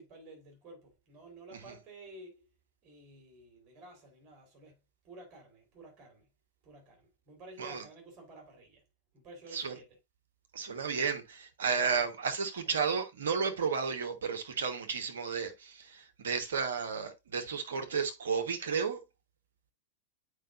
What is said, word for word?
principal del, del cuerpo. No, no la parte eh, de grasa ni nada, solo es pura carne, pura carne, pura carne. Muy parecido no. a la carne que usan para parrilla. Muy parecido al filete. Suena bien. Uh, ¿Has escuchado? No lo he probado yo, pero he escuchado muchísimo de, de, esta, de estos cortes Kobe, creo.